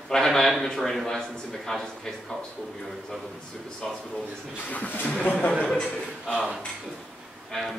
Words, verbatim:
But I had my anti-Mediterranean license in the car just in case the cops pulled me over because I wasn't super sauce with all this. um, and